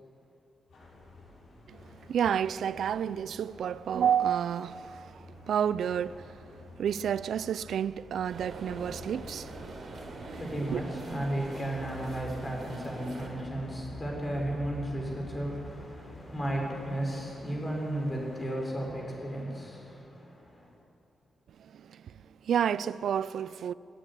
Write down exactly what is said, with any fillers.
Yeah, it's like having a super pow- uh, powdered research assistant uh, that never sleeps. Pretty much, and it can analyze patterns and informations that a human researcher might miss even with years of experience. Yeah, it's a powerful food.